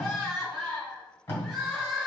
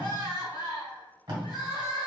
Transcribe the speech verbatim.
(no speech)